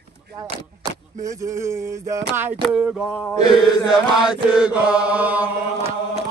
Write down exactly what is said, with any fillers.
This is the mighty God. This is the mighty God.